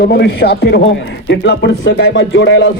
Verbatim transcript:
મનુષ્ય સાથે રહો જેટલા પણ સગાઈમાં જોડાયેલા